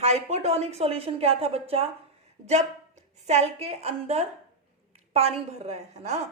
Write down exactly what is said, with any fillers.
Hypotonic solution क्या था बच्चा? जब सेल के अंदर पानी भर रहा है, है ना,